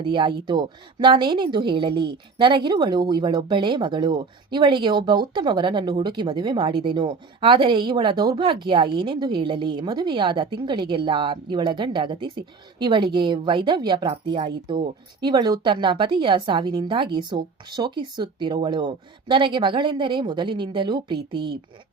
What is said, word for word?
ಮದುವೆಯಾಯಿತು. ನಾನೇನೆಂದು ಹೇಳಲಿ? ನನಗಿರುವಳು ಇವಳೊಬ್ಬಳೇ ಮಗಳು. ಇವಳಿಗೆ ಒಬ್ಬ ಉತ್ತಮವರನನ್ನು ಹುಡುಕಿ ಮದುವೆ ಮಾಡಿದೆನು. ಆದರೆ ಇವಳ ದೌರ್ಭಾಗ್ಯ ಏನೆಂದು ಹೇಳಲಿ? ಮದುವೆಯಾದ ತಿಂಗಳಿಗೆಲ್ಲ ಇವಳ ಗಂಡ ಗತಿಸಿ ಇವಳಿಗೆ ವೈಧವ್ಯ ಪ್ರಾಪ್ತಿಯಾಯಿತು. ಇವಳು ತನ್ನ ಪತಿಯ ಸಾವಿನಿಂದಾಗಿ ಶೋಕಿಸುತ್ತಿರುವಳು. ನನಗೆ ಮಗಳೆಂದರೆ ಮೊದಲಿನಿಂದಲೂ ಪ್ರೀತಿ.